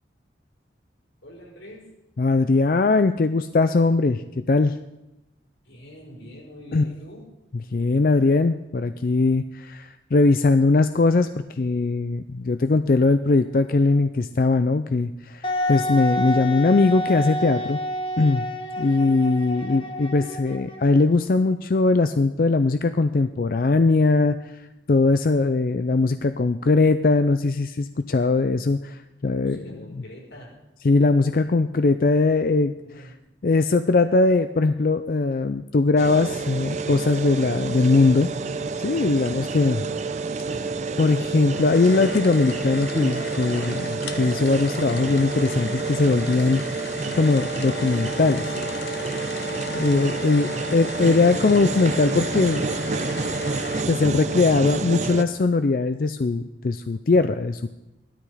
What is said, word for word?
Adrián, qué gustazo, hombre. ¿Qué tal? Bien, bien, muy bien. ¿Y tú? Bien, Adrián, por aquí revisando unas cosas porque yo te conté lo del proyecto aquel en el que estaba, ¿no? Que pues me, me llamó un amigo que hace teatro y, y- y, pues eh, a él le gusta mucho el asunto de la música contemporánea, todo eso de la música concreta, no sé si has escuchado de eso. Música eh, concreta. Sí, la música concreta, eh, eso trata de, por ejemplo, eh, tú grabas eh, cosas de la, del mundo, sí, digamos que, por ejemplo, hay un latinoamericano que, que, que hizo varios trabajos bien interesantes que se volvían como documentales. Eh, eh, e- era como documental porque pues él recreaba mucho las sonoridades de su, de su tierra, de su